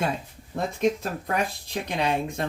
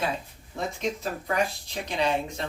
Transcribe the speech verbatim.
Guys, let's get some fresh chicken eggs and